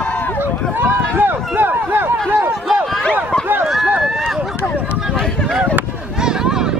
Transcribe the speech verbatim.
Go, go, go, go, go, go, go, go.